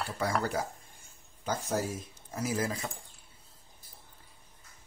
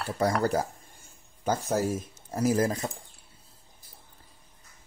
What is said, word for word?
ต่อไปเราก็จะตักใส่อันนี้เลยนะครับ